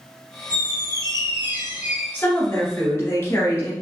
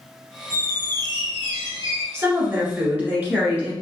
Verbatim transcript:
Some of their food they carried in